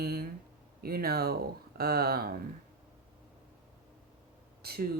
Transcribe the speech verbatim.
you know, um, to